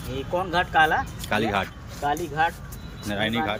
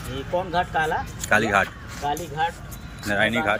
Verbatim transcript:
ये कौन घाट काला काली घाट काली घाट नारायणी घाट